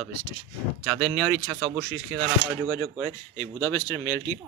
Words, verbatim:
বুদাপেস্টের। যাদের নেওয়ার ইচ্ছা অবশ্যই স্ক্রিনে নাম্বারে যোগাযোগ করে এই বুদাপেস্টের মেলটি